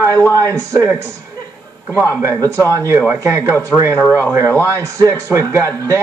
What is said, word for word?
All right, line six. Come on, babe, it's on you. I can't go three in a row here. Line six, we've got Dan.